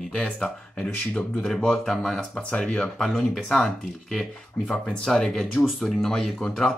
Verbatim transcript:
di testa, è riuscito due o tre volte a, a spazzare via palloni pesanti, il che mi fa pensare che è giusto rinnovargli il contratto